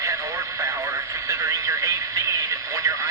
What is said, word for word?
And horsepower, considering your A C when you're